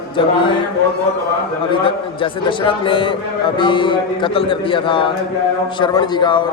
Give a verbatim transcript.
जब अभी जैसे दशरथ ने अभी कत्ल कर दिया था श्रवण जी का और